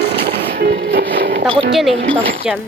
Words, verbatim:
Takot yan eh. Takot yan.